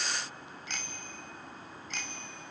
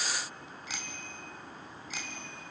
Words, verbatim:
(no speech)